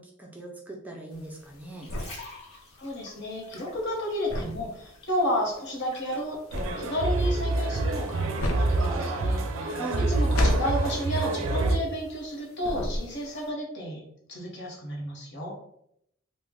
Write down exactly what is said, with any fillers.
きっかけを作ったらいいんですかね？そうですね。記録が途切れても、今日は少しだけやろうと気軽に再開するのがポイントですね。まあ、いつもと違う場所や自分で勉強すると新鮮さが出て続きやすくなりますよ。